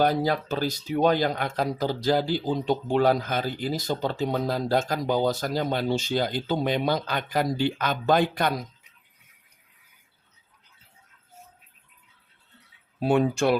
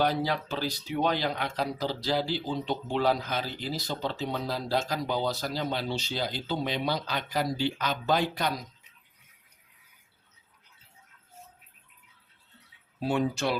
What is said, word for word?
Banyak peristiwa yang akan terjadi untuk bulan hari ini seperti menandakan bahwasannya manusia itu memang akan diabaikan. Muncul